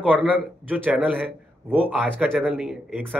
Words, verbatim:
corner जो channel है वो आज का चैनल नहीं है, एक साल